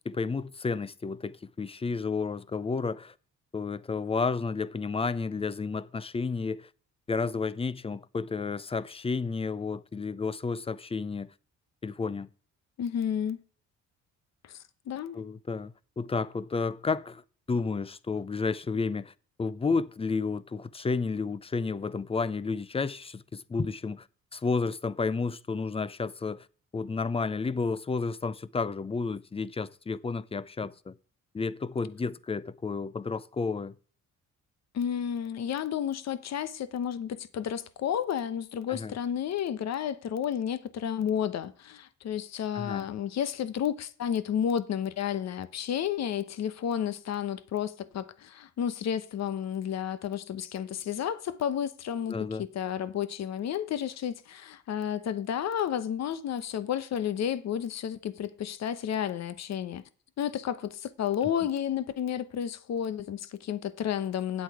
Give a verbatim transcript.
и поймут ценности вот таких вещей, живого разговора, то это важно для понимания, для взаимоотношений. Гораздо важнее, чем какое-то сообщение вот или голосовое сообщение в телефоне. Мгм. Да. Э, да, вот так вот. А как думаешь, что в ближайшее время будет ли вот ухудшение или улучшение в этом плане? Люди чаще всё-таки с будущим, с возрастом поймут, что нужно общаться вот нормально, либо с возрастом всё так же будут сидеть часто в телефонах и общаться? Или это тока вот детское такое, вот подростковое? М, я думаю, что отчасти это может быть и подростковое, но, с другой Ага. стороны, играет роль некоторая мода. То есть, Ага. ам, если вдруг станет модным реальное общение и телефоны станут просто как, ну, средством для того, чтобы с кем-то связаться по-быстрому, Да-да. какие-то рабочие моменты решить, э, тогда, возможно, всё больше людей будет всё-таки предпочитать реальное общение. Ну, это как вот с Мгм. экологией, например, происходит, там, с каким-то трендом на